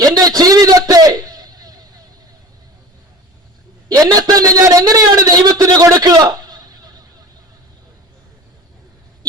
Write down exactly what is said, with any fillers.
എന്റെ ജീവിതത്തെ എന്നെ തന്നെ ഞാൻ എങ്ങനെയാണ് ദൈവത്തിന് കൊടുക്കുക?